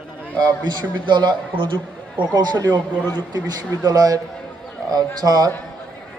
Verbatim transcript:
বিশ্ববিদ্যালয় প্রযুক্তি প্রকৌশলী ও প্রযুক্তি বিশ্ববিদ্যালয়ের ছাত্র